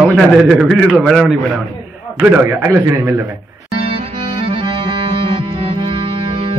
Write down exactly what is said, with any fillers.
Video तो बनाउने बनाउने गुड हो गया। अगले सीन में मिल रहे हैं।